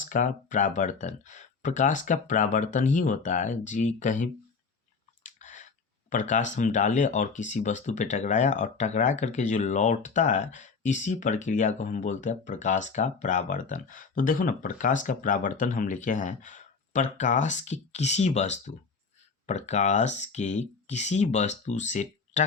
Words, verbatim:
का परावर्तन, प्रकाश का परावर्तन ही होता है जी। कहीं प्रकाश हम डाले और किसी वस्तु पे टकराया और टकरा करके जो लौटता है, इसी प्रक्रिया को हम बोलते हैं प्रकाश का परावर्तन। तो देखो ना, प्रकाश का परावर्तन हम लिखे हैं, प्रकाश की किसी वस्तु प्रकाश के किसी वस्तु से